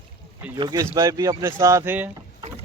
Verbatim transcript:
योगेश भाई भी अपने साथ हैं।